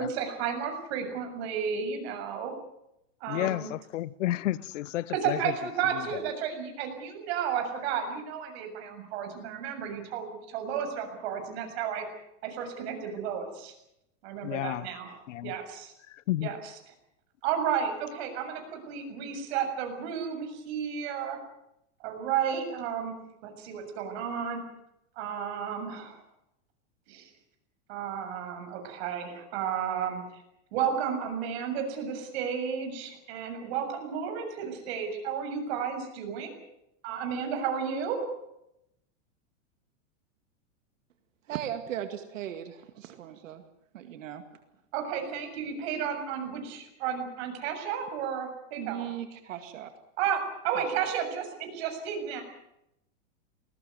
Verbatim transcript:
I would say hi more frequently, you know. Yes, Um, of course. It's it's such a because I, I pleasure to see forgot you too. That's guys. right. You- And you know, I forgot. You know, I made my own cards because I remember you told you told Lois about the cards, and that's how I I first connected with Lois. I remember that Yeah, now. yeah. Yes, yes. All right. Okay. I'm going to quickly reset the room here. All right. Um, let's see what's going on. Um, um, okay. Um, welcome Amanda to the stage and welcome Laura to the stage. How are you guys doing? Uh, Amanda, how are you? Hey, I'm good. I just paid. Just wanted to let you know. Okay, thank you. You paid on on which on on Cash App or PayPal? Ye Cash App. Ah, oh wait, Cash App. Cash App just it just did now.